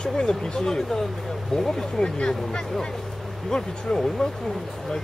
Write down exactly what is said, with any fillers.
쓰고 있는 빛이 뭐가 비추는 이유가 모르겠어요. 이걸 비추려면 얼마나 큰